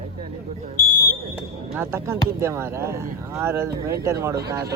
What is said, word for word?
ನಾ ತಕ್ಕಂತಿದ್ದೆ ಮಾರ ಆರ ಮೇಂಟೈನ್ ಮಾಡೋದು